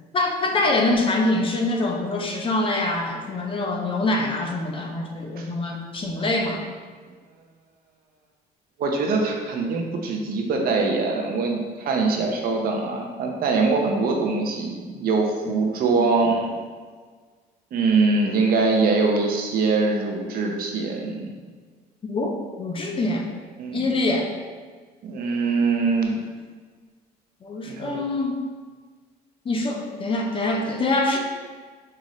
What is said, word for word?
他他代言的产品是那种比如说时尚类啊，什么那种牛奶啊什么的，还是有什么品类吗？我觉得他肯定不止一个代言，我看一下，稍等啊，他代言过很多东西，有服装，嗯，应该也有一些乳制品，乳乳制品，伊嗯利，嗯，不是，嗯，你说，等一下，等一下，等一下是